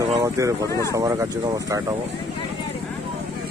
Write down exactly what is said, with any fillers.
ମଧ୍ୟରେ ଭୋଜନ ସଭାର କାର୍ଯ୍ୟକ୍ରମ ଷ୍ଟାର୍ଟ ହେବ।